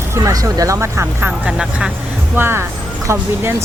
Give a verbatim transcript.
ที่มาโชว์เดี๋ยวเรามาถามทางกันนะคะว่า convenience